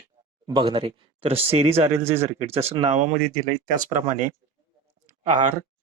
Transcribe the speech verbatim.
बघणार आहे. तर series R L C circuit जसं नावामध्ये दिलंय त्याचप्रमाणे आर